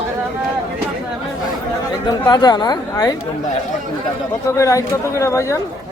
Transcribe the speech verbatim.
একদম তাজা না? আই কত করে? আই কত করে ভাইজান?